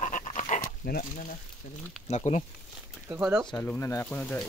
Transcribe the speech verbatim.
Nana. Nana. Nako no. Kako daw? Salong na na ako na dai.